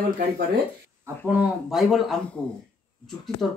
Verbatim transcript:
काढ़ी पारे आपण बाइबल हमको जुक्ति तर्क